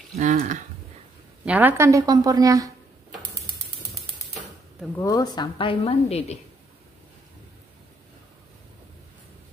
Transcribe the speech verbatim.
Nah, nyalakan deh kompornya. Tunggu sampai mendidih.